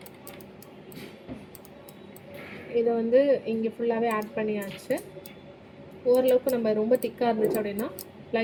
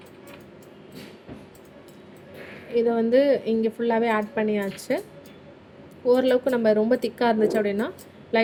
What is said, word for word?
இதை வந்து இங்கே ஃபுல்லாகவே ஆட் பண்ணியாச்சு. ஓரளவுக்கு நம்ம ரொம்ப திக்காக இருந்துச்சு அப்படின்னா